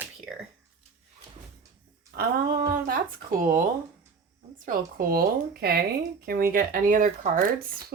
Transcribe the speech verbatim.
up here. Oh, that's cool. That's real cool. Okay. Can we get any other cards?